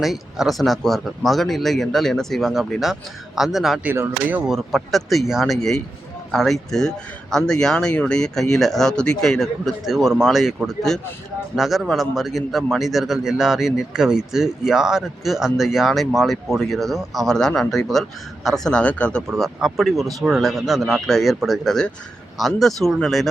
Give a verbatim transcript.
அரசனாக்குவார்கள். மகன் இல்லை என்றால் என்ன செய்வாங்க அப்படின்னா, அந்த நாட்டினுடைய ஒரு பட்டத்து யானையை அழைத்து அந்த யானையுடைய கையில், அதாவது துதிக்கையில் கொடுத்து ஒரு மாலையை கொடுத்து நகர்வலம் வருகின்ற மனிதர்கள் எல்லாரையும் நிற்க வைத்து யாருக்கு அந்த யானை மாலை போடுகிறதோ அவர்தான் அன்றைய முதல் அரசனாக கருதப்படுவார். அப்படி ஒரு சூழ்நிலை வந்து அந்த நாட்டில் ஏற்படுகிறது. அந்த சூழ்நிலையில்